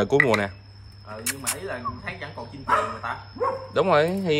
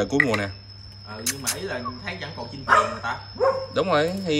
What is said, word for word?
cuối mùa nè. Ờ, nhưng mà ý là thấy chẳng còn chinh chuyền người ta. Đúng rồi, thì